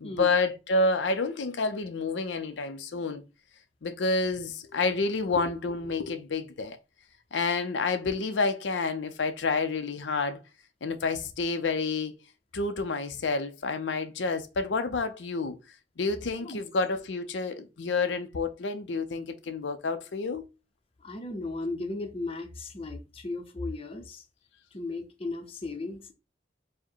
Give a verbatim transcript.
Mm. but uh, I don't think I'll be moving anytime soon because I really want to make it big there. And I believe I can if I try really hard and if I stay very true to myself, I might just. But what about you? Do you think you've got a future here in Portland? Do you think it can work out for you? I don't know. I'm giving it max like three or four years to make enough savings.